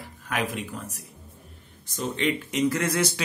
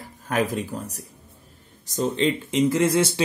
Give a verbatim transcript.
high frequency. So it increases